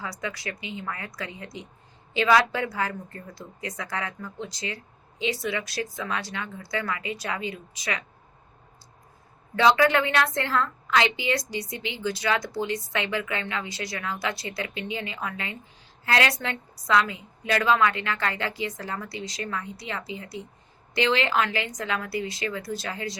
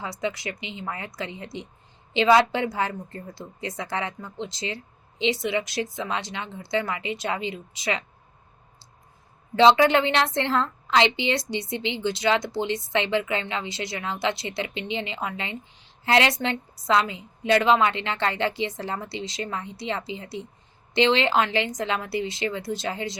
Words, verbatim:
હસ્તક્ષેપની હિમાયત કરી હતી. એ વાત પર ભાર મૂક્યો હતો કે સકારાત્મક ઉછેર એ સુરક્ષિત સમાજના ઘડતર માટે ચાવીરૂપ છે. Doctor Lavina Sinha IPS DCP Gujarat police cyber ક્રાઇમના વિશે જણાવતા છેતરપિંડી અને ઓનલાઈન હેરેસમેન્ટ સામે લડવા માટેના કાયદાકીય સલામતી વિશે માહિતી આપી હતી. તેઓએ ઓનલાઈન સલામતી વિશે વધુ જાહેર